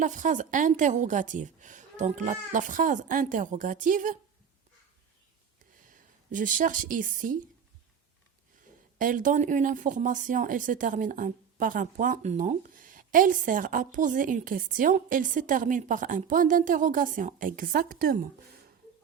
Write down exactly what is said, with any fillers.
la phrase interrogative. Donc la, la phrase interrogative, je cherche ici, elle donne une information, elle se termine un, par un point non. Elle sert à poser une question, elle se termine par un point d'interrogation. Exactement.